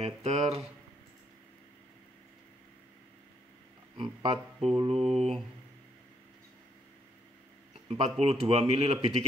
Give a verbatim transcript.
meter empat puluh empat puluh dua mili lebih dikit.